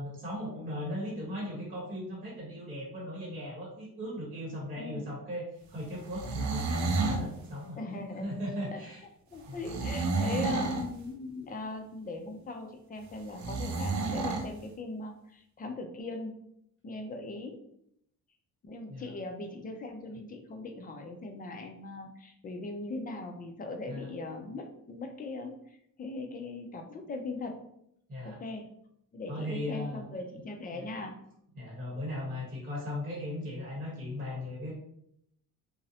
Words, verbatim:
sống một cuộc đời nó lý tưởng hóa, nhiều khi coi phim xong thấy tình yêu đẹp quá, nổi da gà quá, cái ước được yêu, xong ra yêu xong cái hơi trớt quất. Đó là cuộc sống mà. Thế à, để hôm sau chị xem xem là có thời gian để xem cái phim uh, Thám Tử Kiên như em gợi ý. Nhưng chị yeah. vì chị chưa xem cho nên chị không định hỏi xem là em uh, review như thế nào, vì sợ sẽ yeah. bị uh, mất mất cái, uh, cái cái cảm xúc xem phim thật. Yeah. Ok, để thôi chị đi xem uh, xong rồi chị chia sẻ nha. Dạ, rồi bữa nào mà chị coi xong cái em chị lại nói chuyện bàn về cái